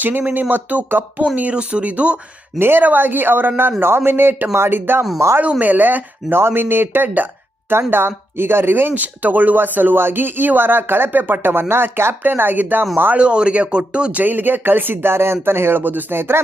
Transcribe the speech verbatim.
ಚಿನಿಮಿನಿ ಮತ್ತು ಕಪ್ಪು ನೀರು ಸುರಿದು ನೇರವಾಗಿ ಅವರನ್ನು ನಾಮಿನೇಟ್ ಮಾಡಿದ್ದ ಮಾಳು ಮೇಲೆ ನಾಮಿನೇಟೆಡ್ ತಂಡ ಈಗ ರಿವೆಂಜ್ ತಗೊಳ್ಳುವ ಸಲುವಾಗಿ ಈ ವಾರ ಕಳಪೆ ಪಟ್ಟವನ್ನು ಕ್ಯಾಪ್ಟನ್ ಆಗಿದ್ದ ಮಾಳು ಅವರಿಗೆ ಕೊಟ್ಟು ಜೈಲಿಗೆ ಕಳಿಸಿದ್ದಾರೆ ಅಂತಲೇ ಹೇಳ್ಬೋದು ಸ್ನೇಹಿತರೆ.